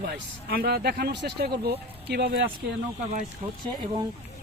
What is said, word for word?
বাইচ আমরা দেখানোর চেষ্টা করব কিভাবে আজকে নৌকা বাইচ হচ্ছে এবং